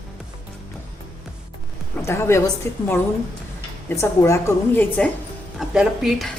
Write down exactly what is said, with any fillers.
आता हा व्यवस्थित मळून याचा गोळा करून घ्यायचा आहे. आपल्याला पीठ